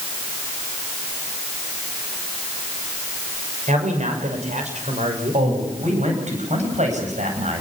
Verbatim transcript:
Have we not been attached from our youth? Oh, we went to plenty places that night.